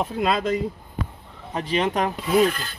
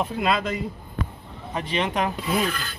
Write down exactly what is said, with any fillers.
Nada aí adianta muito.